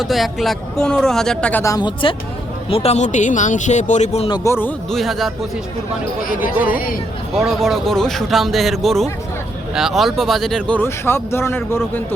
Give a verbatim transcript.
তো এক লাখ পনেরো হাজার টাকা দাম হচ্ছে। মোটামুটি মাংসে পরিপূর্ণ গরু, দুই হাজার পঁচিশ কুরবানি উপযোগী গরু, বড় বড় গরু, সুঠাম দেহের গরু, অল্প বাজেটের গরু, সব ধরনের গরু কিন্তু